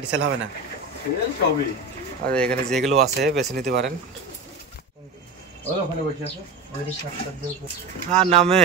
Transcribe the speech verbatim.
sell হবে না sell সবই আর এখানে যেগুলো আছে বেছে নিতে পারেন ওখানে বসে আছে ওই সাতটা আর নামে